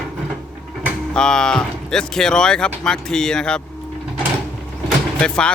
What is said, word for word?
เอส เค หนึ่งร้อยครับมาร์คทีนะครับไฟฟ้า